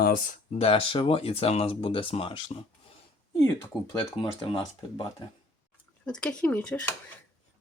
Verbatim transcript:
У нас дешево і це в нас буде смачно. І таку плитку можете в нас придбати. Що таке хімічиш?